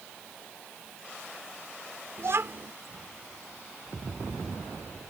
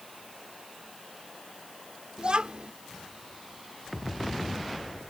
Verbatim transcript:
Yeah.